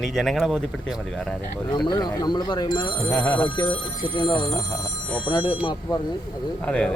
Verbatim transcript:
ഈ ജനങ്ങളെ ബോധ്യപ്പെടുത്തിയാൽ മതി, വേറെ ആരെയും നമ്മൾ നമ്മൾ പറയുമ്പോൾ ഓപ്പണായിട്ട് മാപ്പ് പറഞ്ഞ് അത് അതെ അതെ